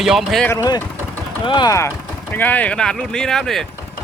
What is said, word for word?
ยอมแพ้กันเฮ้ยอ่ายังไงขนาดรุ่นนี้นะครับดิ